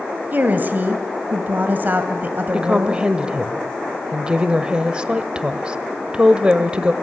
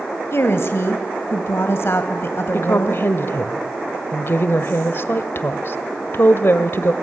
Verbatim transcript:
Here is he who brought us out of the other world. She comprehended him, and giving her hand a slight toss, told Vera to go